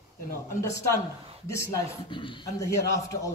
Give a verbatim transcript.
you know, understand this life and the hereafter also.